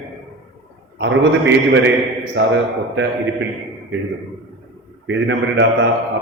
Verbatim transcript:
അറുപത് പേജ് വരെ സാറ് ഒറ്റ ഇരിപ്പിൽ എഴുതും. പേജ് നമ്പർ ഇടാത്ത